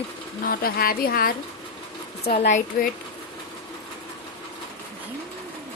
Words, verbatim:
not a heavy hair, it's a lightweight.